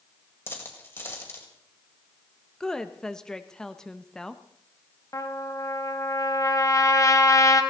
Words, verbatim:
Good, says Drakestail to himself.